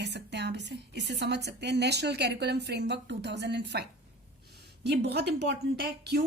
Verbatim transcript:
कह सकते हैं आप इसे इससे समझ सकते हैं। National curriculum framework two thousand five, ये बहुत इंपॉर्टेंट है। क्यों?